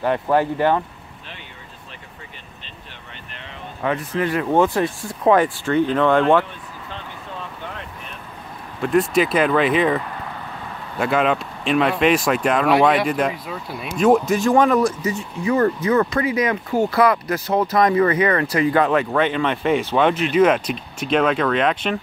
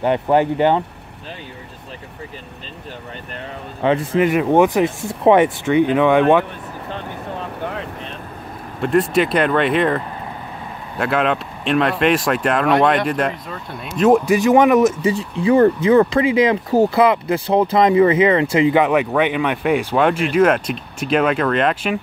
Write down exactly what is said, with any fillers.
Did I flag you down? No, you were just like a freaking ninja right there. I was, I was just ninja. Well, it's a, it's just a quiet street, you know. I walked. It, was, it caught me so off guard, man. But this dickhead right here, that got up in my oh, face like that. I don't know why I did that. You did you want to? Did you? You were you were a pretty damn cool cop this whole time you were here until you got like right in my face. Why would you do that? To to get like a reaction?